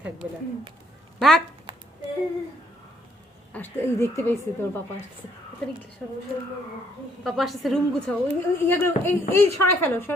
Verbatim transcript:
থাকবে না। ভাগ আসতে এই দেখতে পেয়েছি তোর পাপা আসছে, পাপা আসছে, রুম গুছাও, এই এই সরাই ফেলো।